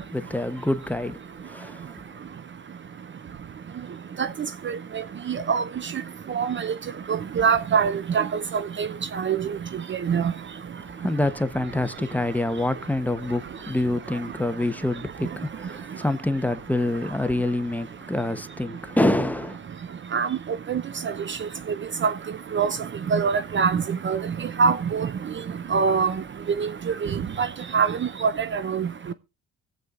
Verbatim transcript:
with a good guide. That is great. Maybe uh, we should form a little book club and tackle something challenging together. And that's a fantastic idea. What kind of book do you think uh, we should pick? Something that will uh, really make us think. I'm open to suggestions, maybe something philosophical or a classical that we have both been um, meaning to read but haven't gotten around to.